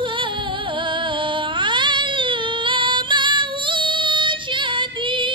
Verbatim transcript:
(no speech)